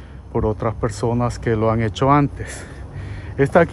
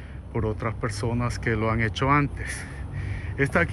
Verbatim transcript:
por otras personas que lo han hecho antes. Esta